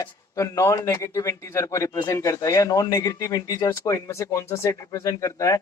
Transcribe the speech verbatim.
तो non negative integer को represent करता है, या नॉन नेगेटिव इंटीजर्स को इनमें से कौन सा सेट रिप्रेजेंट करता है,